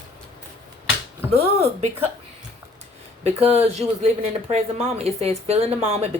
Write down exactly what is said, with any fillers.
Look, because because you was living in the present moment. It says, feel in the moment